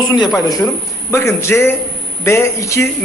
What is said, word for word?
olsun diye paylaşıyorum. Bakın C B iki